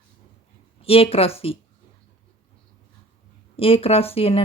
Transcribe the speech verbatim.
A cross C. A cross C என்ன?